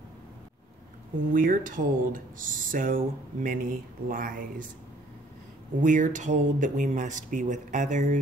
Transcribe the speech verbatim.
We're told so many lies. We're told that we must be with others